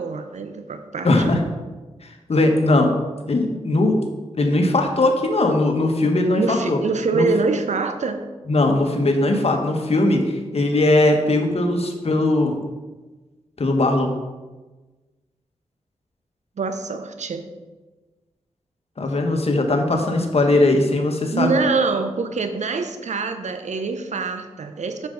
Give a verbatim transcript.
dentro do cockpit. Não, ele, no, ele não infartou aqui, não. No, no filme ele não No, fi- infartou. no filme No, ele não infarta? não, no filme ele não infarta. No filme ele é pego pelos, pelo, pelo Barlow. Boa sorte. Tá vendo? Você já tá me passando spoiler aí sem você saber. Não, porque na escada ele infarta. É isso que eu